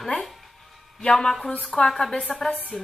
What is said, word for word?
né? E é uma cruz com a cabeça pra cima.